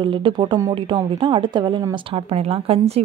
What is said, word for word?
Lid போட்டு மூடிட்டோம் அப்படின்னா அடுத்த வேலையை நம்ம ஸ்டார்ட் பண்ணிடலாம். கஞ்சி